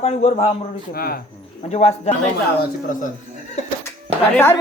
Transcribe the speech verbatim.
वर भामरुडी म्हणजे वास प्रसाद